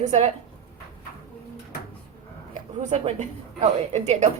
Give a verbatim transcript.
Who said it? Who said when? Oh, wait, Diego.